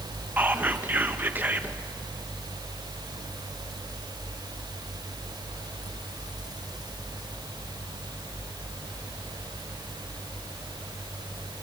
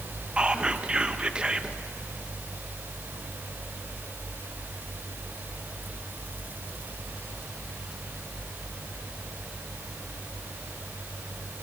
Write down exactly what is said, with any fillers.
I'll move you the cable.